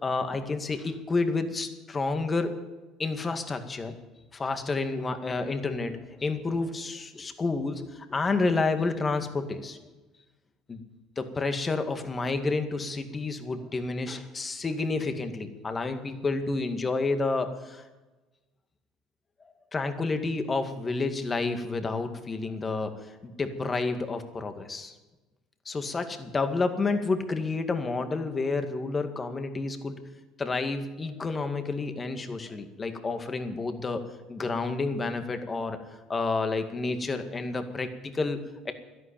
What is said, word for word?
uh, I can say, equipped with stronger infrastructure, faster in, uh, internet, improved s- schools, and reliable transportation, the pressure of migrant to cities would diminish significantly, allowing people to enjoy the tranquility of village life without feeling the deprived of progress. So such development would create a model where rural communities could thrive economically and socially, like offering both the grounding benefit or uh, like nature and the practical